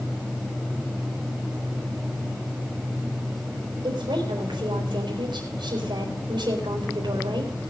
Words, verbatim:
"It's late, Alexia, Alexandrovich," she said, when she had gone through the doorway.